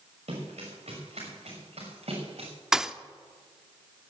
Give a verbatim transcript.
(no speech)